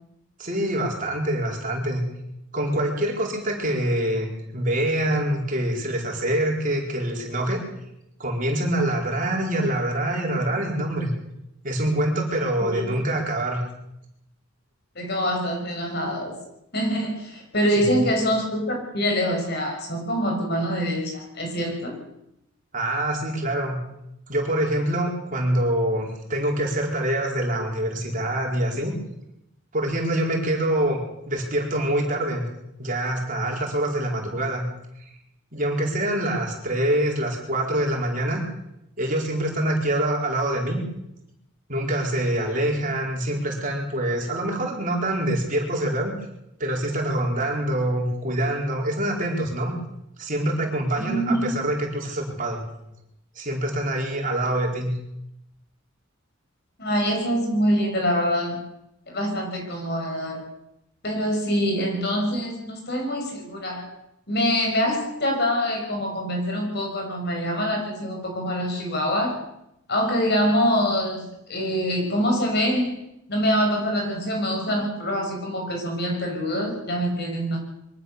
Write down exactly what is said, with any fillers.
Sí, bastante, bastante. Con cualquier cosita que vean, que se les acerque, que les enoje, comienzan a ladrar y a ladrar y a ladrar y no, hombre, es un cuento pero de nunca acabar. Estoy como bastante enojados. Pero dicen que Sí. son súper fieles, o sea, son como tu mano derecha, ¿es cierto? Ah, sí, claro. Yo, por ejemplo, cuando tengo que hacer tareas de la universidad y así, por ejemplo, yo me quedo despierto muy tarde, ya hasta altas horas de la madrugada. Y aunque sean las tres, las cuatro de la mañana, ellos siempre están aquí al, al lado de mí. Nunca se alejan, siempre están, pues, a lo mejor no tan despiertos, ¿verdad? Pero sí están rondando, cuidando, están atentos, ¿no? Siempre te acompañan a pesar de que tú estés ocupado. Siempre están ahí al lado de ti. Ay, eso es muy lindo, la verdad. Es bastante conmovedor. Pero sí, entonces no estoy muy segura. Me, me has tratado de como convencer un poco, no me llama la atención un poco más los chihuahuas. Aunque digamos, eh, cómo se ven, no me llama tanto la atención. Me gustan los perros así como que son bien peludos, ya me entiendes, ¿no?